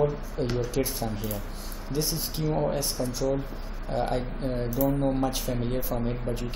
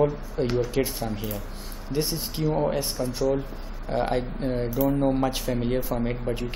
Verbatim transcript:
your kids from here. This is Q O S control. uh, I uh, don't know much familiar from it, but you